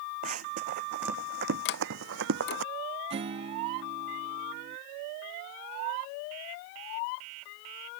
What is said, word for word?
(no speech)